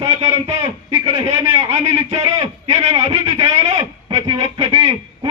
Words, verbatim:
సహకారంతో ఇక్కడ ఏమేమి హామీలు ఇచ్చారో ఏమేమి అభివృద్ధి చేయాలో ప్రతి ఒక్కటి